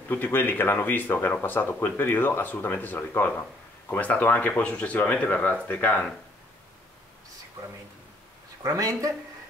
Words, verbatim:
tutti quelli che l'hanno visto, che hanno passato quel periodo, assolutamente se lo ricordano, come è stato anche poi successivamente per Razz de Khan. Sicuramente, sicuramente.